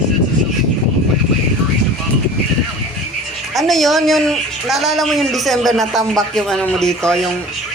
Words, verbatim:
Ano yun? Yung, naalala mo yung December na tambak yung ano mo dito? Yung